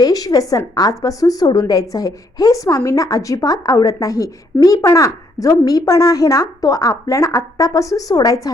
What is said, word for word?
देश व्यसन आजपासून सोडून द्यायचं आहे. हे स्वामींना अजिबात आवडत नाही. मीपणा, जो मीपणा आहे ना, तो आपल्याला आत्तापासून सोडायचा आहे.